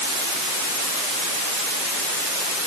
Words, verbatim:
(no speech)